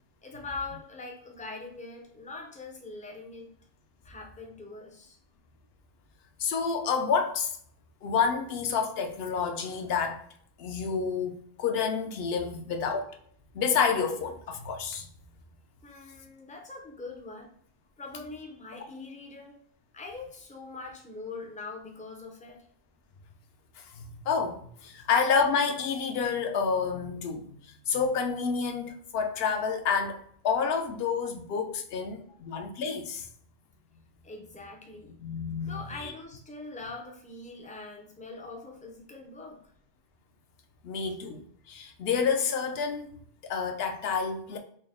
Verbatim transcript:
It's about like guiding it, not just letting it happen to us. So, uh, what's one piece of technology that you couldn't live without? Beside your phone, of course. Hmm, that's a good one. Probably my e-reader. I read so much more now because of it. Oh, I love my e-reader um, too. So convenient for travel and all of those books in one place. Exactly. Though I do still love the feel and smell of a physical book. Me too. There is certain uh, tactile